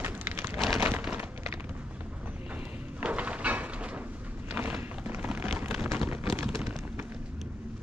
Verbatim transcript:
(no speech)